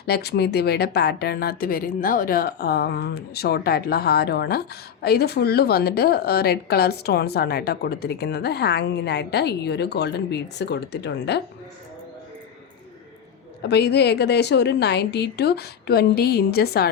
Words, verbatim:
ലക്ഷ്മി ദിവയുടെ പാറ്റേണിനകത്ത് വരുന്ന ഒരു ഷോർട്ടായിട്ടുള്ള ഹാരമാണ്. ഇത് ഫുള്ള് വന്നിട്ട് റെഡ് കളർ സ്റ്റോൺസ് ആണ് കേട്ടോ കൊടുത്തിരിക്കുന്നത്. ഹാങ്ങിനായിട്ട് ഈ ഒരു ഗോൾഡൻ ബീഡ്സ് കൊടുത്തിട്ടുണ്ട്. അപ്പോൾ ഇത് ഏകദേശം ഒരു നയൻറ്റി ടു ട്വൻറ്റി ഇഞ്ചസ് ആണ്